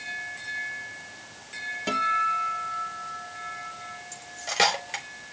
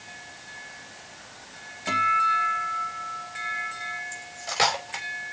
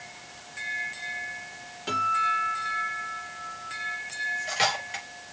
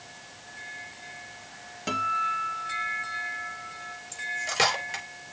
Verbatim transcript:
(no speech)